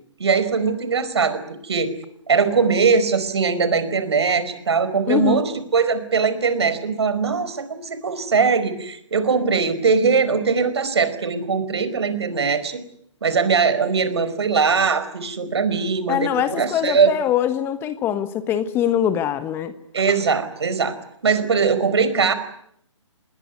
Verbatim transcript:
E aí foi muito engraçado, porque era o começo, assim, ainda da internet e tal. Eu comprei uhum. um monte de coisa pela internet. Todo mundo falava, nossa, como você consegue? Eu comprei o terreno, o terreno tá certo, que eu encontrei pela internet, mas a minha, a minha irmã foi lá, fechou para mim, mandei ah, não, essas coisas até hoje não tem como, você tem que ir no lugar, né? Exato, exato. Mas, por exemplo, eu comprei carro,